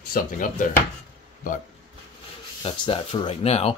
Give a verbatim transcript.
something up there. But that's that for right now.